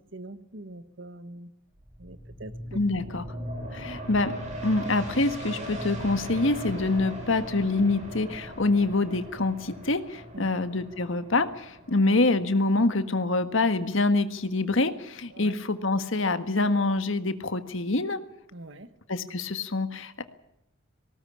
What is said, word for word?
non plus, donc heu, mais peut-être que D'accord. Bah, mmh, après ce que je peux te conseiller, c'est de ne pas te limiter au niveau des quantités, heu, de tes repas, mais du moment que ton repas est bien équilibré, il ouais, faut penser à bien manger des protéines ouais, parce que ce sont